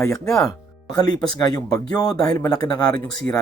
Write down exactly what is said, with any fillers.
Ayak nga, makalipas nga yung bagyo dahil malaki na nga rin yung sira